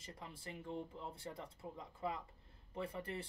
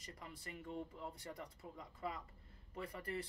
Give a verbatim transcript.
and single, but obviously I'd have to put up that crap. But if I do